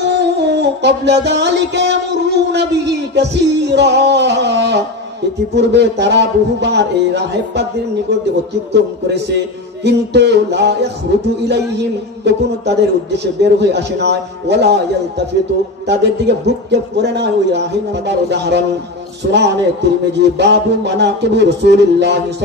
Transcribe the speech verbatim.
ক্বাবলা যালিকা ইয়ামুরুনা বিহি কাসীরা, ইতিপূর্বে তারা বহুবার এই রাহেবদের নিকট অতিক্রম করেছে, কিন্তু লা ইয়াখরুজু ইলাইহিম, তখন তাদের উদ্দেশ্যে বের হয়ে আসে না, ওয়ালা ইয়ালতাফিতু, তাদের দিকে ভ্রুক্ষেপ করে না। ওই রাহিব উদাহরণ সুনানে তিরমিজি বাবু মানাকিবি রাসূলিল্লাহ।